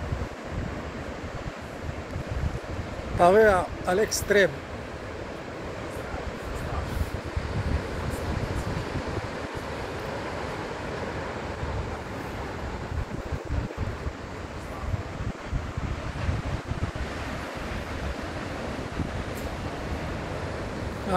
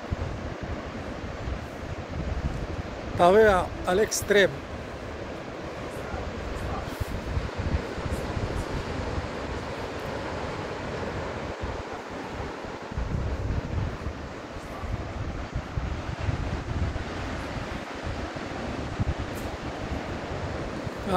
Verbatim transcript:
Pavea al extrem.